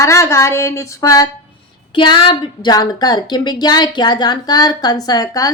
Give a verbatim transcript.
कारागारे निष्पत, क्या जानकर, किम विज्ञाय क्या जानकर, कंस कंस